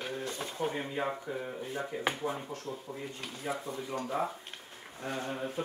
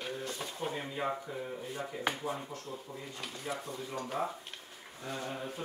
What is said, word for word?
odpowiem, jak, jakie ewentualnie poszły odpowiedzi i jak to wygląda. To